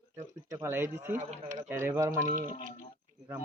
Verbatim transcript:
কুচে পালাই দিছি এর এবার মানে